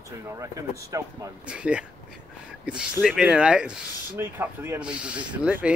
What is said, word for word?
I reckon it's stealth mode. Yeah, it's slip in and out. Sneak up to the enemy position. Slip in.